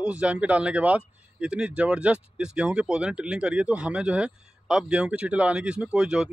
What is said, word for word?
उस जैम के डालने के बाद इतनी ज़बरदस्त इस गेहूं के पौधे ने ट्रिलिंग करी है, तो हमें जो है अब गेहूं के छींटे लगाने की इसमें कोई जरूरत